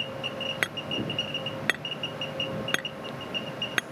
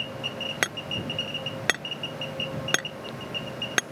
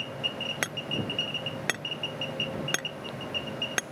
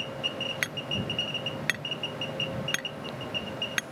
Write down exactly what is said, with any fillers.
(no speech)